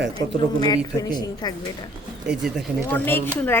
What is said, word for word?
কত রকমের ই থাকে থাকবে এটা। এই যে দেখেন এটা অনেক সুন্দর,